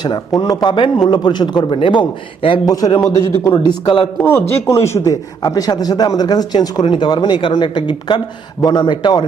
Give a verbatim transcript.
না, পণ্য পাবেন, মূল্য পরিশোধ করবেন এবং এক বছরের মধ্যে যদি কোনো ডিসকালার কোনো যে কোনো ইস্যুতে আপনি সাথে সাথে আমাদের কাছে চেঞ্জ করে নিতে পারবেন। এই কারণে একটা গিফট কার্ড বনাম একটা